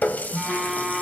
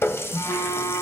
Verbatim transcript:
(no speech)